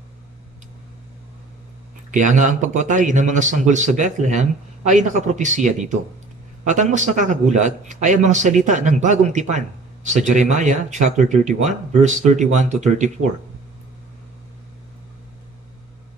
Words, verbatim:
Kaya nga ang pagpatay ng mga sanggol sa Bethlehem ay nakapropesiya dito. At ang mas nakakagulat ay ang mga salita ng bagong tipan sa Jeremiah chapter thirty-one, verse thirty-one to thirty-four.